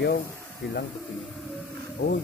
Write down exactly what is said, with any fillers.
Yung bilang begini. Oh